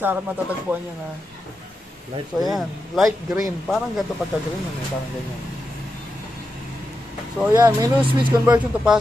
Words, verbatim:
Saan matatagpuan yan ha? Light so green. Yan, light green. Parang ganito pagka green yun eh, parang ganyan. So yan, manual switch conversion to passive.